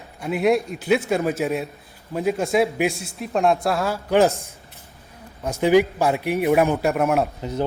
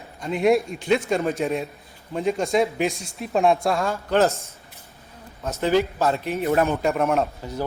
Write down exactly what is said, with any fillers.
आणि हे इथलेच कर्मचारी आहेत. म्हणजे कसं आहे, बेशिस्तीपणाचा हा कळस वास्तविक पार्किंग एवढ्या मोठ्या प्रमाणात म्हणजे